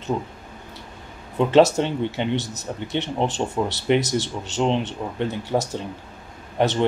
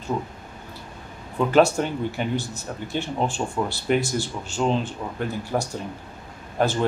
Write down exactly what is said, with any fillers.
True. For clustering, we can use this application also for spaces or zones or building clustering as well.